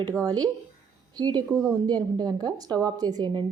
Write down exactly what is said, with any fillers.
పెట్టుకోవాలి. హీట్ ఎక్కువగా ఉంది అనుకుంటే కనుక స్టవ్ ఆఫ్ చేసేయండి.